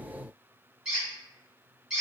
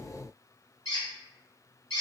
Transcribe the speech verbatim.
(no speech)